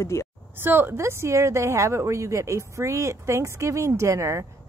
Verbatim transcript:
deal. So this year they have it where you get a free Thanksgiving dinner